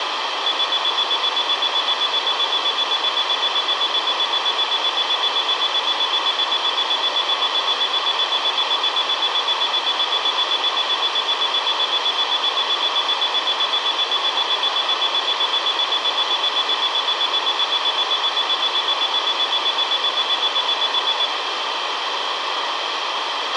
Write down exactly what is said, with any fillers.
(no speech)